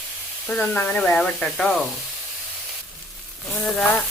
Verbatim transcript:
അപ്പോൾ ഇതൊന്നങ്ങനെ വേവട്ടെ കേട്ടോ. അങ്ങനെതാ